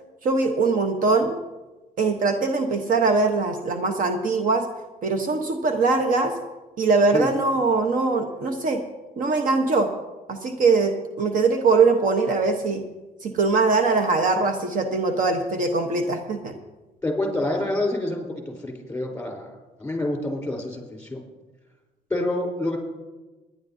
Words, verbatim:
Yo vi un montón, eh, traté de empezar a ver las, las más antiguas, pero son súper largas y la verdad Sí. no, no, no sé, no me enganchó. Así que me tendré que volver a poner a ver si, si con más ganas las agarro así ya tengo toda la historia completa. Te cuento, la guerra de Galaxias hay que ser un poquito friki, creo, para... A mí me gusta mucho la ciencia ficción. Pero lo que